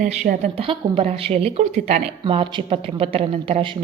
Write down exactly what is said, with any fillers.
ರಾಶಿಯಾದಂತಹ ಕುಂಭರಾಶಿಯಲ್ಲಿ ಕುಳಿತಿದ್ದಾನೆ. ಮಾರ್ಚ್ ಇಪ್ಪತ್ತೊಂಬತ್ತರ ನಂತರ ಶನಿ